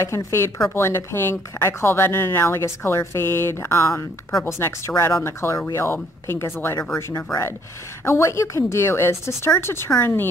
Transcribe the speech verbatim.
I can fade purple into pink. I call that an analogous color fade. Um, purple's next to red on the color wheel. Pink is a lighter version of red. And what you can do is to start to turn the